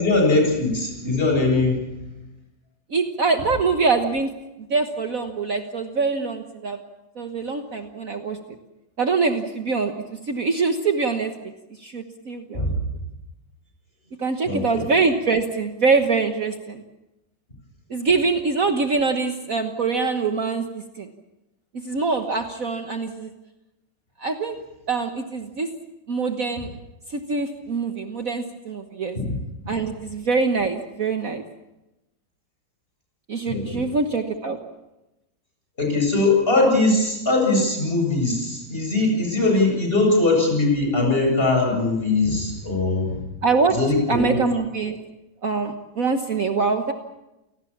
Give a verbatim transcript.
Is it on Netflix? Is it on any? It uh, that movie has been there for long. oh, Like it was very long since I. It was a long time when I watched it. I don't know if it will be on. It will still be. It should still be on Netflix. It should still be on. You can check it out. It's Okay. very interesting. Very very interesting. It's giving. It's not giving all this um, Korean romance. This thing. It is more of action, and it is. I think um, it is this modern city movie. Modern city movie. Yes, and it is very nice. Very nice. You should. You should even check it out. Okay, so all these all these movies, is it is it only you don't watch maybe American movies or I it's watch only American Korean? movies um once in a while.